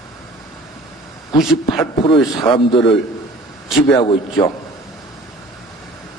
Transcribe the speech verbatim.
구십팔 퍼센트의 사람들을 지배하고 있죠.